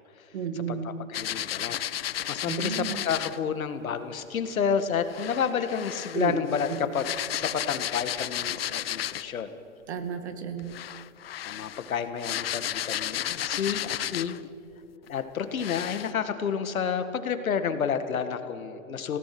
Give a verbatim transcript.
sa Mm. pagpapagaling ng balat. Mas mabilis ang pagkakabuo ng bagong skin cells at nababalik ang sigla ng balat Mm. kapag sapat ang vitamins at nutrisyon. Tama ka diyan. Ang mga pagkaing mayaman sa vitamin C at E at protina ay nakakatulong sa pag-repair ng balat lalo na kung nasu